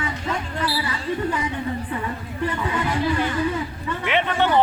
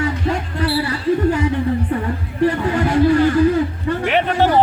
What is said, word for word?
เพชรไทยรัฐวิทยาหนึ่งหนึ่งศูนย์เตรียมตัวได้เลยลูกน้องๆ